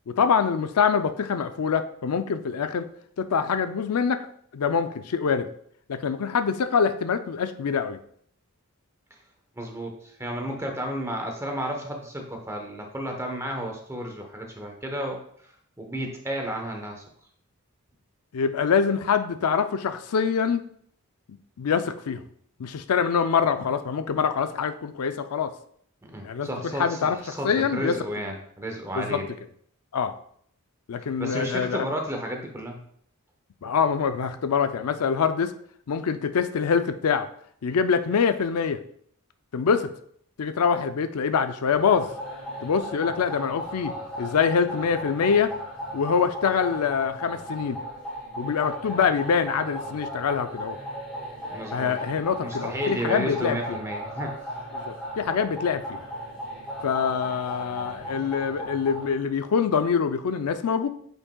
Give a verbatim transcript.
وطبعا المستعمل بطيخه مقفوله، فممكن في الاخر تطلع حاجه تبوظ منك، ده ممكن شيء وارد، لكن لما يكون حد ثقه الاحتمالات ما بتبقاش كبيره قوي. مظبوط، يعني أنا ممكن اتعامل مع، اصل انا ما اعرفش حد ثقه، فكل اللي هتعامل معاه هو ستورز وحاجات شبه كده و- وبيتقال عنها انها ثقه. يبقى لازم حد تعرفه شخصيا بيثق فيهم، مش اشترى منهم مره وخلاص، ما ممكن مره وخلاص حاجه تكون كويسه وخلاص. يعني لازم صح تكون حد صح تعرفه صح شخصيا صدق، بيثق رزقه فيه. يعني رزقه بالظبط عليه. كده. اه لكن بس مش في آه ده اختبارات للحاجات دي كلها؟ اه ما هو اختبارات، يعني مثلا الهارد ديسك ممكن تتست الهيلث بتاعه، يجيب لك مية في المية تنبسط، تيجي تروح البيت تلاقيه بعد شويه باظ، تبص يقول لك لا ده ملعوب فيه، ازاي هيلث مية في المية وهو اشتغل آه، خمس سنين، وبيبقى مكتوب بقى بيبان عدد السنين اشتغلها وكده اهو. هي مظبوط. هي نقطه كده، مستحيل في يبقى حاجات نسبه بتلعب فيها، مية في المية. بالظبط في حاجات بتلعب فيها. فاللي اللي اللي بيخون ضميره وبيخون الناس موجود.